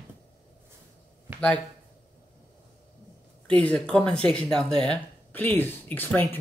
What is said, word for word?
Like, there's a comment section down there. Please explain to me.